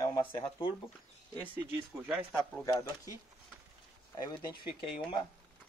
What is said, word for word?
É uma serra turbo. Esse disco já está plugado aqui. Aí eu identifiquei uma